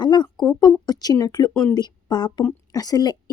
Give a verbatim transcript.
అలా కోపం వచ్చినట్లు ఉంది పాపం. అసలే